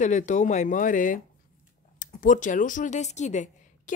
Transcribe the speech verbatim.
faptele tău mai mare, porcelușul deschide.